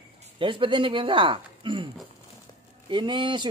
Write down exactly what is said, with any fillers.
Jadi seperti ini pemirsa. Ini